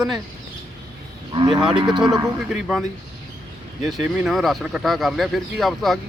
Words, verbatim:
ਨੇ ਦਿਹਾੜੀ ਕਿੱਥੋਂ ਲੱਗੂਗੀ ਗਰੀਬਾਂ ਦੀ? ਜੇ ਛੇ ਮਹੀਨੇ ਰਾਸ਼ਨ ਇਕੱਠਾ ਕਰ ਲਿਆ ਫਿਰ ਕੀ ਆਫਤ ਆ ਗਈ?